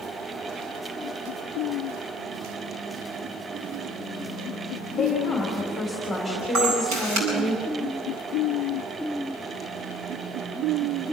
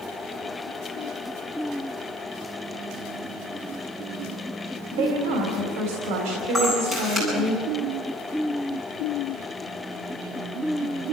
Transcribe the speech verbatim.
Maybe not at first blush, it will describe any